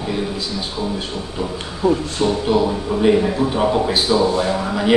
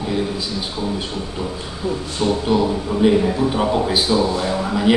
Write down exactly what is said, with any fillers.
che si nasconde sotto, sotto il problema, e purtroppo questo è una maniera